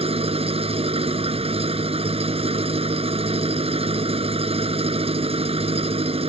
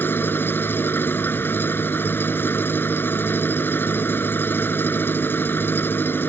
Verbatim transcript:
(no speech)